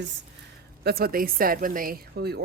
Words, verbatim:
That's what they said when they when we ordered.